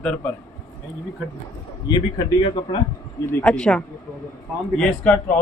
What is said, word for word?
इधर पर ये भी खड्डी ये भी खड्डी का कपड़ा, ये देखिए। अच्छा, ये इसका